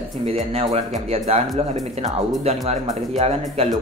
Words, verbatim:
ඉතින් මේ දැන් නැහැ ඔයගලන්ට කැමතියක් දාගන්න පුළුවන්. හැබැයි මෙතන අවුරුද්ද අනිවාර්යෙන් මතක තියාගන්න. ටිකක්